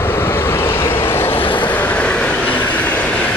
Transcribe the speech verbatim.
(no speech)